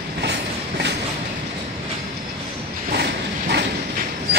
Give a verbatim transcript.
(no speech)